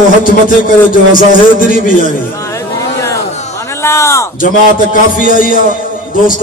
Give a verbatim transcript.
हथ मथे करे जो असा हैदरी भी आई, जमात काफी आई, दोस्त